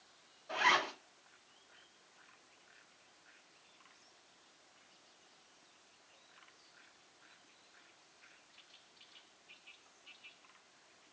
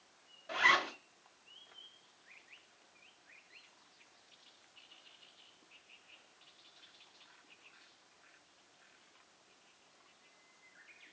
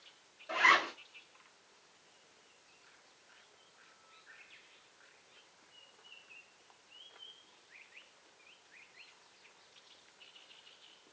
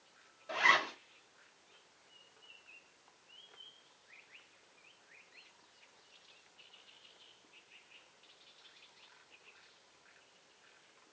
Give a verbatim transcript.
(no speech)